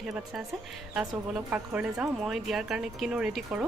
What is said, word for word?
বাচ্চা আছে। চ' বলক পাকঘৰলৈ যাওঁ, মই দিয়াৰ কাৰণে কিনো ৰেডি কৰোঁ।